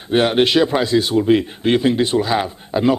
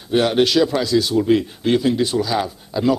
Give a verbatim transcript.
the, the share prices will be, do you think this will have a knock